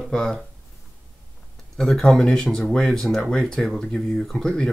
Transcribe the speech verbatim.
uh, other combinations of waves in that wavetable to give you a completely different